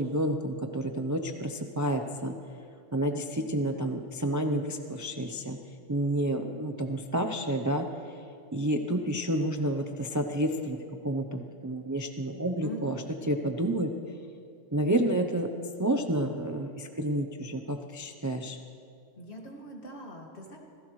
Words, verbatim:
ребенком, который там ночью просыпается, она действительно там сама не выспавшаяся, не ну, там, уставшая, да, и тут еще нужно вот это соответствовать какому-то внешнему облику, а что тебе подумают. Наверное, это сложно искоренить уже, как ты считаешь?